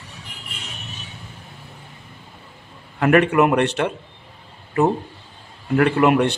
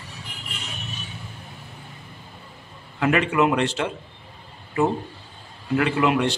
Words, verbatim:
one hundred kilo ohm resistor to one hundred kilo ohm resistor.